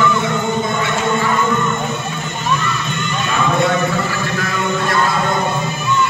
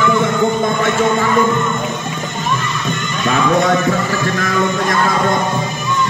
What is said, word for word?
bahwa